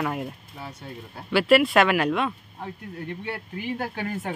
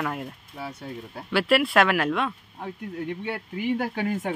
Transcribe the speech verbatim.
ಚೆನ್ನಾಗಿದೆ ಕ್ಲಾಸ್ ಆಗಿರುತ್ತೆ. With in seven ಅಲ್ವಾ? ನಿಮಗೆ ತ್ರೀ ಇಂದ ಕನ್ವಿನ್ಸ್